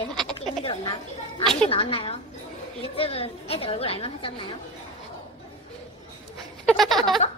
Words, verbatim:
힘들었나? 아무도 나왔나요? 이제쯤은 애들 얼굴 알면 하지 않나요? 나왔어?